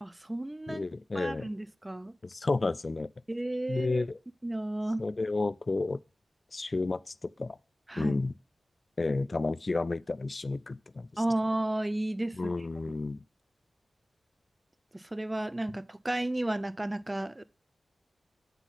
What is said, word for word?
あ、そんなにいっで、ぱいあるんえですか？え、そうなんですよね。ええー、で、いいなそれをこう、週末とか、ぁ。はい。うん、ええ、たまに気が向いたら一緒に行くって感じですね。ああ、いいですね。うん。それはなんか都会にはなかなか